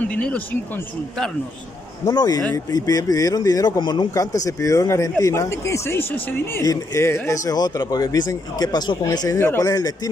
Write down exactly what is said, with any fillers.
dinero sin consultarnos. No, no, y, ¿Eh? y pidieron dinero como nunca antes se pidió en Argentina. ¿Y aparte qué se hizo ese dinero? Y eh, ¿Eh? Eso es otra, porque dicen, ¿qué pasó con ese dinero? Claro. ¿Cuál es el destino?